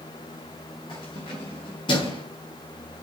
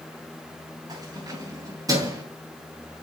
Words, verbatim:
(no speech)